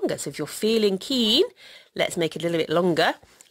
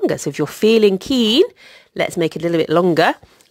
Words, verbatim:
So if you're feeling keen, let's make it a little bit longer.